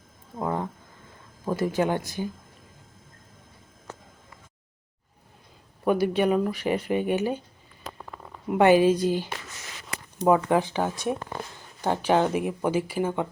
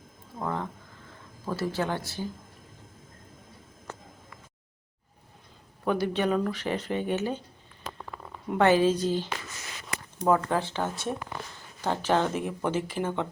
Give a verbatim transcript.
ওরা প্রদীপ জ্বালাচ্ছে। প্রদীপ জ্বালানো শেষ হয়ে গেলে বাইরে যে বট গাছটা আছে তার চারিদিকে প্রদক্ষিণা করতে